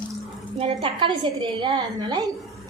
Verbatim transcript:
வேறு தக்காளி சேர்த்துலையில, அதனால்